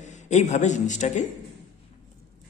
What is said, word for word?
এইভাবে জিনিসটাকে